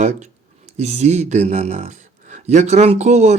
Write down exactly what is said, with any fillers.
зійде на нас, як ранкова